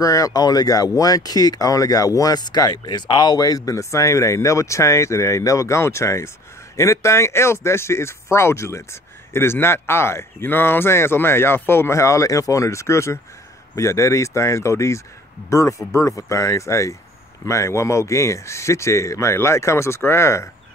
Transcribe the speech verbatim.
I only got one Kik, I only got one Skype. It's always been the same. It ain't never changed, and it ain't never gonna change. Anything else, that shit is fraudulent. It is not I. You know what I'm saying? So, man, y'all follow me. I have all the info in the description. But, yeah, there these things go. These beautiful, beautiful things. Hey, man, one more again. Shit, yeah. Man, like, comment, subscribe.